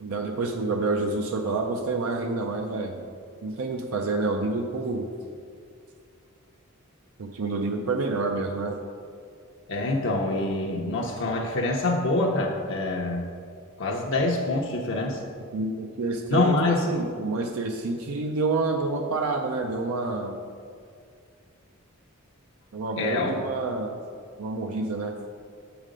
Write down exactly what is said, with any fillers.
Então, depois que o Gabriel Jesus foi pra lá, gostei mais ainda mais, velho. Não tem muito o que fazer, né? O Liverpool, o time do Liverpool é melhor mesmo, né? É, então, e nossa, foi uma diferença boa, cara. É, quase dez pontos de diferença. O Manchester Não City, tipo mais. assim, o Manchester City deu uma, deu uma parada, né? Deu uma, deu uma boa de É, uma, uma morrida, né?